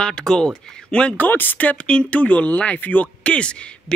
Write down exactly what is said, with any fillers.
God. When God steps into your life, your case